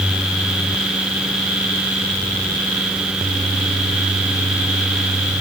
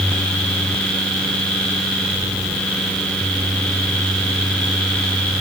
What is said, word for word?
(no speech)